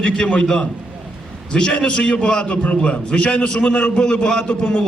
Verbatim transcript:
Завдяки Майдану. Звичайно, що є багато проблем. Звичайно, що ми наробили багато помилок.